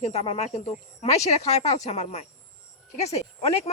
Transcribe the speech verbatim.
কিন্তু আমার মা কিন্তু মাই সেরা খাওয়াই পালছে আমার মা, ঠিক আছে। অনেক